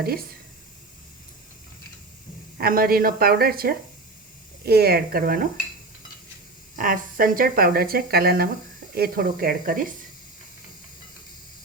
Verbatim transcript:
કરીશ. આ મરીનો પાવડર છે એ એડ કરવાનો. આ સંચળ પાવડર છે કાલા નમક એ થોડુંક એડ કરીશ.